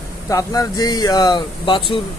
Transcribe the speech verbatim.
তো আপনার যেই বাছুর